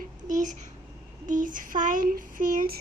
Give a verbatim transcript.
these these file fields